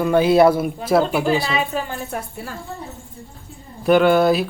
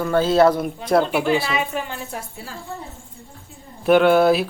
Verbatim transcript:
नाही अजून चार पाच दिवस आहे. तर